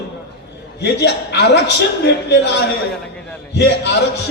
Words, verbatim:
हे जे आरक्षण भेटलेलं आहे हे आरक्षण